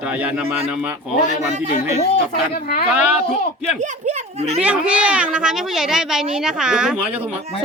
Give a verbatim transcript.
สายานำมานำมาขอในวันที่หนึ่งให้กับกันสาธุเพียงอยู่ในนี้เพียงนะคะแม่ผู้ใหญ่ได้ใบนี้นะคะยกหัวยกหัว